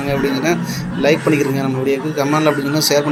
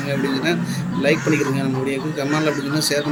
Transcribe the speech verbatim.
அப்படிங்கன்னா like பண்ணிக்கிறீங்க நம்ம வீடியோக்கு, கமெண்ட்டில் அப்படிங்கன்னா ஷேர்